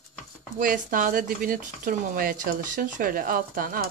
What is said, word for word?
Bu esnada dibini tutturmamaya çalışın. Şöyle alttan alt